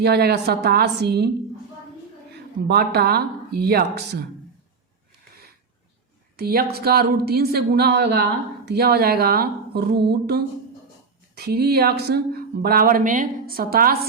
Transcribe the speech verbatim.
यह हो जाएगा सतासी बटा यक्स। तो यक्स का रूट तीन से गुना होगा तो यह हो जाएगा रूट थ्री यक्स बराबर में सतासी